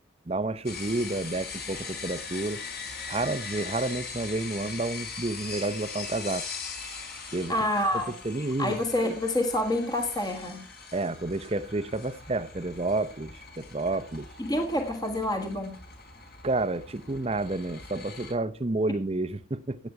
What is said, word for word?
Dá uma chovida, desce um pouco a temperatura. Rara vez, raramente uma vez no ano dá um friozinho legal de botar um casaco. Porque roupa Ah, que você nem aí usa. você, vocês sobem pra serra. É, quando a gente quer fresco, vai pra serra, Teresópolis, Petrópolis. E tem o que pra fazer lá de bom? Cara, tipo nada, né? Só pra ficar de molho mesmo.